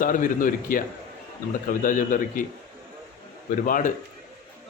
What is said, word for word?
ഇഫ്താർ വിരുന്ന് ഒരുക്കിയ നമ്മുടെ കവിതാ ജ്വല്ലറിക്ക് ഒരുപാട്